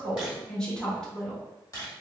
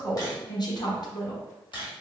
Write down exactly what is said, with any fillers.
cold, and she talked little.